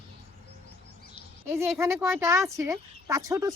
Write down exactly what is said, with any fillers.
এই যে এখানে কয়টা আছে তা ছোট